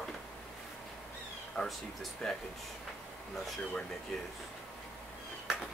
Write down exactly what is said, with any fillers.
I received this package. I'm not sure where Nick is.